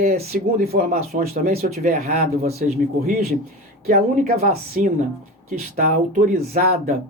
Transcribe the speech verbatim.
É, segundo informações também, se eu estiver errado, vocês me corrigem, que a única vacina que está autorizada